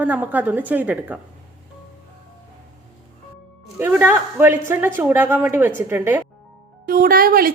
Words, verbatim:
അപ്പോൾ നമുക്കതൊന്ന് ചെയ്തെടുക്കാം. ഇവിടെ വെളിച്ചെണ്ണ ചൂടാക്കാൻ വേണ്ടി വെച്ചിട്ടുണ്ട്. ചൂടായ വെളി